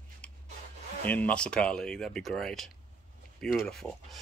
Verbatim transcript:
in Muscle Car League. That'd be great. Beautiful.